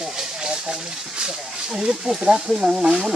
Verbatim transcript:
Ini pun kena pun mang mang